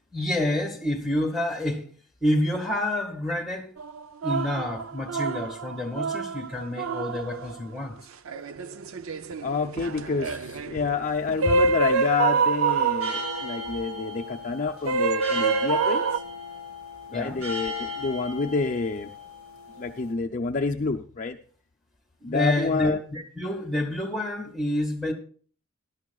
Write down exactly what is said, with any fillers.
Yes, if you have if you have granted enough materials from the monsters, you can make all the weapons you want. Alright, wait, this is for Jason. Okay, because yeah, I, I remember that I got the like the, the, the katana from the from the Gear Yeah. right? The, the the one with the like the, the one that is blue, right? That The, the, one. the blue the blue one is